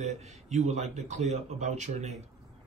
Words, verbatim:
that you would like to clear up about your name.